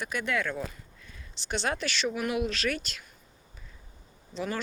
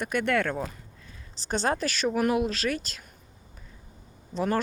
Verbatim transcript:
таке дерево. Сказати, що воно лежить, воно